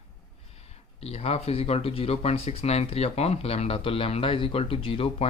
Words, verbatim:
ये half is equal to zero point six nine three upon lambda, तो lambda is equal to zero